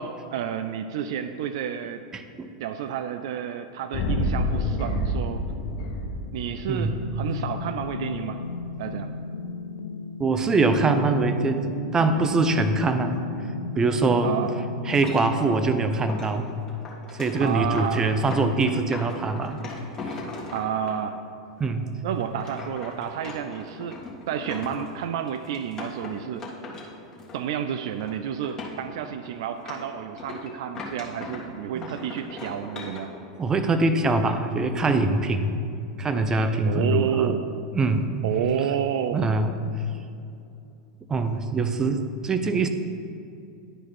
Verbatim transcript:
呃，你之前对这个角色他的这他的印象不深，说你是很少看漫威电影吗？大家？我是有看漫威电影，但不是全看啊。比如说黑寡妇我就没有看到，所以这个女主角算是我第一次见到她吧。啊，嗯。那我打岔说，我打岔一下，你是在选漫看漫威电影的时候，你是怎么样子选的？你就是当下心情，然后看到哦有上就看这样，还是你会特地去挑怎么样？我会特地挑吧，就会看影评，看人家评分如何。哦、嗯。哦。嗯。哦，有时最近一。